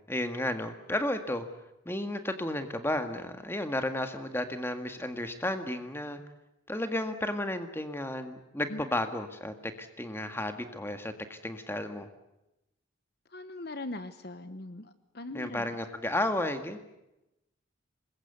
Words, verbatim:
Ayun nga 'no. Pero ito, may natutunan ka ba na ayun, naranasan mo dati na misunderstanding na talagang permanenteng, ah, nagpabago sa texting, ah, habit o kaya sa texting style mo? Paanong naranasan? Yung paanong Ayun, parang, ah, naranasan? pag-aaway, ganyan.